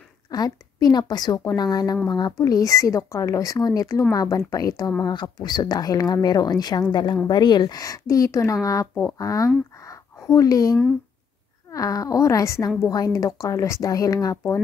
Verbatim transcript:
At pinapasuko na nga ng mga pulis si Doc Carlos, ngunit lumaban pa ito mga kapuso dahil nga meron siyang dalang baril. Dito na nga po ang huling uh, oras ng buhay ni Doc Carlos dahil nga po